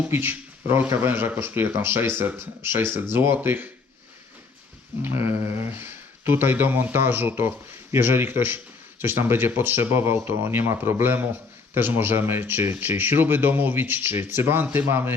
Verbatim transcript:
kupić. Rolka węża kosztuje tam sześćset złotych. Tutaj do montażu to jeżeli ktoś coś tam będzie potrzebował, to nie ma problemu. Też możemy czy, czy śruby domówić, czy cybanty mamy.